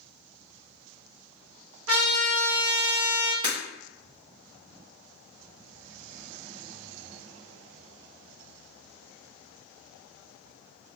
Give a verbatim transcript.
(no speech)